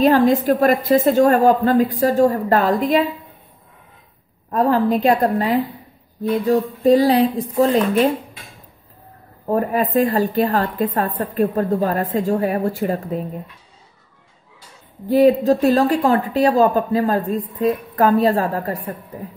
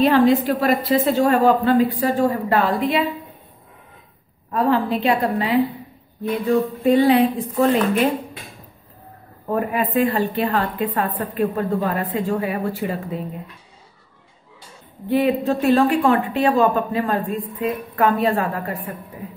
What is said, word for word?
ये हमने इसके ऊपर अच्छे से जो है वो अपना मिक्सचर जो है डाल दिया। अब हमने क्या करना है, ये जो तिल है इसको लेंगे और ऐसे हल्के हाथ के साथ सबके ऊपर दोबारा से जो है वो छिड़क देंगे। ये जो तिलों की क्वांटिटी है वो आप अपने मर्जी से कम या ज्यादा कर सकते हैं।